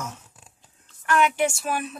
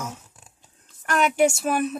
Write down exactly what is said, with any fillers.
I like this one.